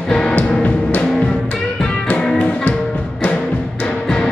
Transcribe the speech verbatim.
(no speech)